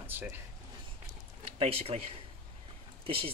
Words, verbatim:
That's it. Basically, this is